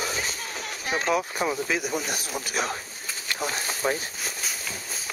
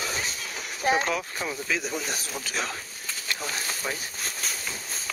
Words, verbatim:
Jump off, come on the bit, the one doesn't want to go. Come on, wait.